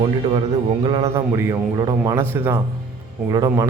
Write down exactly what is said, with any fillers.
கொண்டுட்டு வர்றது உங்களால் தான் முடியும். உங்களோட மனசு தான். உங்களோட மன